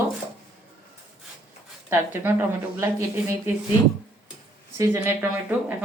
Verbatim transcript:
তার জন্য টমেটোগুলা কেটে নিতেছি। সিজনের টমেটো। এখন